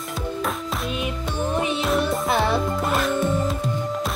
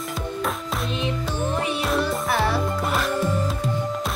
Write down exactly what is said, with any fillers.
Si tuyul aku